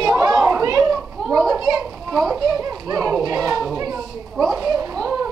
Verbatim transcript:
Roll again. Roll again. Roll again.